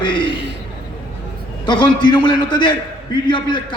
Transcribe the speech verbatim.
তখন তৃণমূলের নেতাদের বিডিও অফিসে